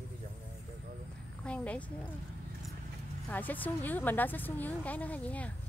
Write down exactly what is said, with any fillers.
Khoan để xíu. Rồi xích xuống dưới, mình đo xích xuống dưới cái nữa ha chị ha.